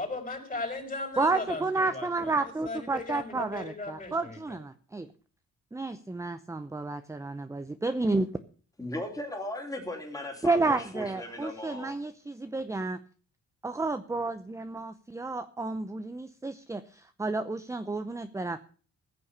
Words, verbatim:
بابا من چالنج هم باشه تو نقش من رفته و تو پاکت کاورت کرد با جون من. ای مرسی محسان بابت ران بازی. ببین جوکر حال میکنیم من اصلا لحظه خوشگل من یه چیزی بگم. آقا بازی مافیا آمبولی نیستش که حالا اوشن قربونت برم